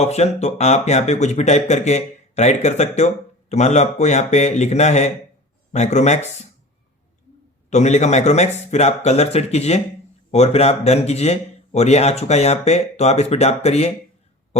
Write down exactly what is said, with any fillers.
Option, तो आप यहाँ पे कुछ भी टाइप करके राइट कर सकते हो। तो मान लो आपको यहाँ पे लिखना है माइक्रोमैक्स, तो हमने लिखा माइक्रोमैक्स, फिर आप कलर सेट कीजिए और फिर आप डन कीजिए और ये आ चुका है यहाँ पे। तो आप इस पर टैप करिए